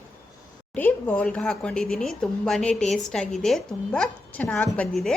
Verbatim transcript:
ಬೌಲ್ಗೆ ಹಾಕೊಂಡಿದ್ದೀನಿ. ತುಂಬಾ ಟೇಸ್ಟ್ ಆಗಿದೆ, ತುಂಬ ಚೆನ್ನಾಗಿ ಬಂದಿದೆ.